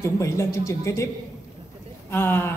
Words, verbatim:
Chuẩn bị lên chương trình kế tiếp. À,